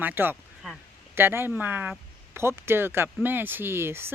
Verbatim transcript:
หมาจอกจะได้มาพบเจอกับแม่ชี